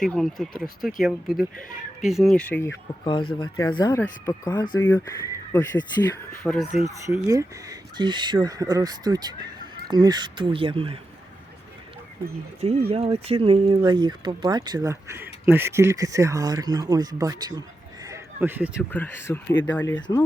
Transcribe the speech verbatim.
квіти вон тут ростуть, я буду пізніше їх показувати. А зараз показую ось ці форзиції, ті, що ростуть між туями. І я оцінила їх, побачила, наскільки це гарно. Ось бачимо ось цю красу. І далі знову